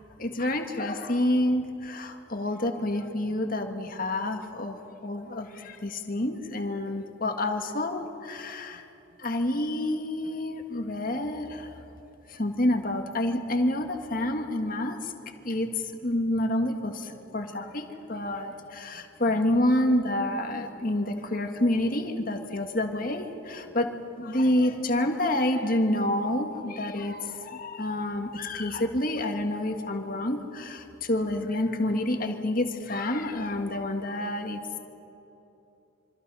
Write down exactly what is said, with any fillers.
It's very interesting all the point of view that we have of all of these things, and well, also I read something about I I know the fam and mask. It's not only for s- for Sapphic, but for anyone that in the queer community that feels that way. But the term that I do know that it's um, exclusively, I don't know if I'm wrong, to lesbian community. I think it's fam, um, the one that is